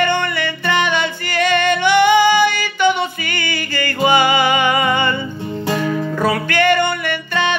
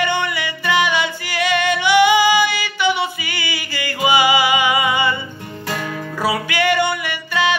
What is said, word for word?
la entrada al cielo y todo sigue igual. Rompieron la entrada